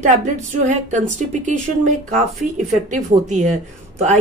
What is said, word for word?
Tablets जो है constipation में काफी इफेक्टिव होती है। तो